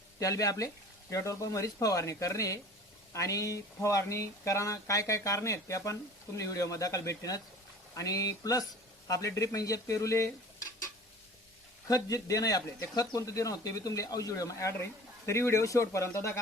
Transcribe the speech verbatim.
त्याला बी आपले पेट्रोल पंपवरच फवारणी करणे आणि फवारणी कराना काय काय कारण आहेत ते आपण तुम्ही व्हिडिओमध्ये दाखल भेटतीनच आणि प्लस आपले ड्रिप म्हणजे पेरूले खत जे देणं आहे आपले ते खत कोणतं देणं ते बी तुम्ही औषध व्हिडिओ ऍड राहील तरी व्हिडिओ शेवटपर्यंत दाखवा।